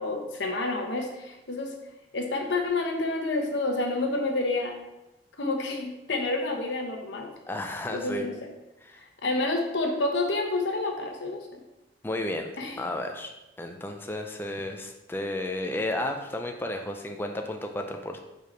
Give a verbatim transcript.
o semana o mes. Entonces, estar permanentemente desnudo, o sea, no me permitiría como que tener una vida normal. Ah, Entonces, no sí. sé. Al menos por poco tiempo estar en la cárcel, no sé. Muy bien. A ver. Entonces, este... eh, ah, está muy parejo, cincuenta punto cuatro por ciento.